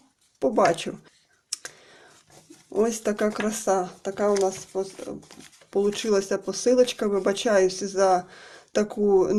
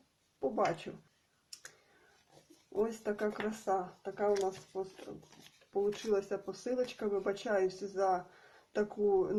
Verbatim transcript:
побачив. Ось така краса. Така у нас получилася посилочка. Вибачаюся за таку